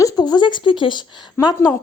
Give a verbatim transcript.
Juste pour vous expliquer. Maintenant,